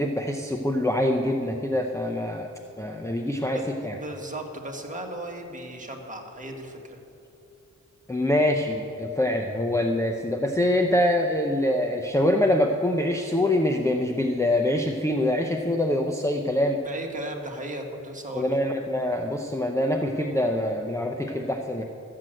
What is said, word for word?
باحس كُلّه عايم جبنة كده، فما ما ما بيجيش معايا سكة يعني. بالضبط، بس بقى اللي هو إيه، بيشبّع، هي دي الفكرة. ماشي فعلًا هو السند بس أنت ال الشاورما لمّا بتكون بعيش سوري مش ب مش بال بعيش الفينو ده، عيش الفينو ده بيبقى بُص أي كلام. أي كلام، ده حقيقة كنت لسه هاقول لك. إحنا بُص ما ده ناكل كبدة من عربية الكبدة أحسن يعني.